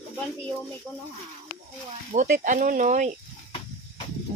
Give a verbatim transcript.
Kaban si Yumi ko no ha. Butit ano no.